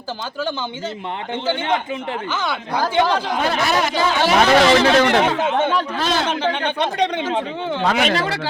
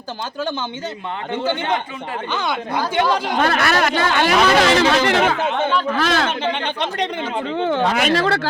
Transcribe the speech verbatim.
మాత్రంలో మా మీద